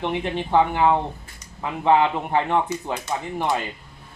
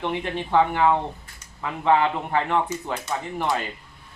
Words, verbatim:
ตรงนี้จะมีความเงามันวาวตรงภายนอกที่สวยกว่านิดหน่อย